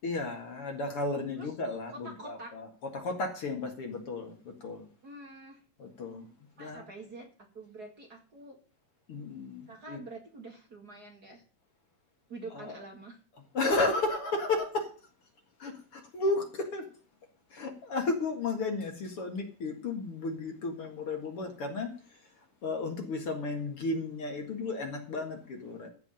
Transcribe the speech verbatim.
Iya, ada color-nya Terus juga lah kotak-kotak. beberapa. Kotak-kotak sih yang pasti, betul, betul, Hmm, betul. A Ya, sampai Z aku berarti aku mm, kakak ya, berarti udah lumayan ya hidup agak uh, lama. bukan. Aku makanya si Sonic itu begitu memorable banget karena uh, untuk bisa main gamenya itu dulu enak banget gitu, Ren.